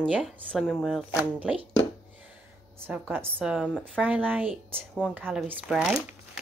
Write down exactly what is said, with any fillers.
Yeah, Slim and World friendly. So I've got some Frylight one calorie spray.